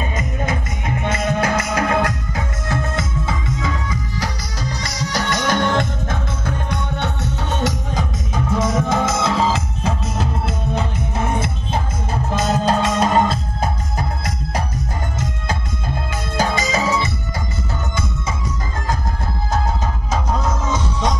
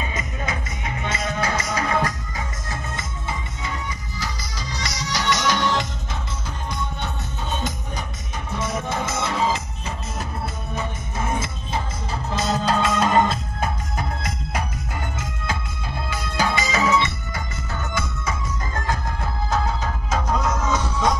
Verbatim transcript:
(no speech)